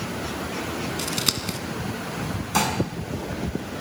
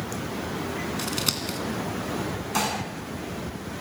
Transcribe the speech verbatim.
(no speech)